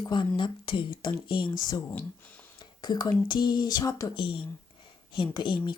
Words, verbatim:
ความนับถือตนเองสูงคือคนที่ชอบตัวเองเห็นตัวเองมี